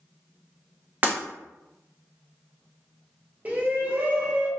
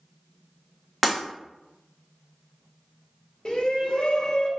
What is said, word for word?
(no speech)